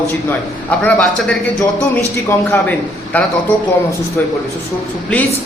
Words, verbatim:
উচিত নয়। আপনারা বাচ্চাদেরকে যত মিষ্টি কম খাওয়াবেন তারা তত কম অসুস্থ হয়ে পড়বে। So please